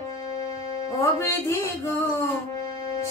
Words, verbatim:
ও বিধি গো